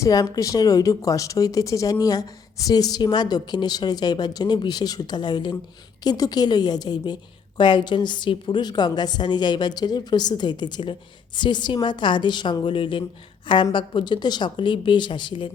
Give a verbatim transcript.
শ্রীরামকৃষ্ণের ঐরূপ কষ্ট হইতেছে জানিয়া শ্রী শ্রীমা দক্ষিণেশ্বরে যাইবার জন্য বিশেষ উতলা হইলেন। কিন্তু কে লইয়া যাইবে? কয়েকজন স্ত্রী পুরুষ গঙ্গাস্নানে যাইবার জন্য প্রস্তুত হইতেছিল। শ্রী শ্রীমা তাহাদের সঙ্গ লইলেন। আরামবাগ পর্যন্ত সকলেই বেশ আসিলেন।